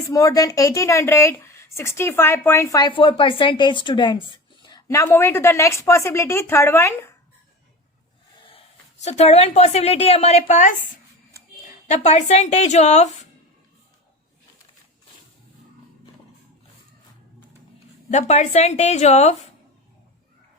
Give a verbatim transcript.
more than eighteen hundred, sixty-five point five four percentage students. Now moving to the next possibility, third one. So third one possibility हमारे पास the percentage of the percentage of